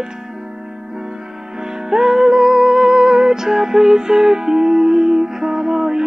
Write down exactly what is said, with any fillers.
The Lord shall preserve thee from all evil.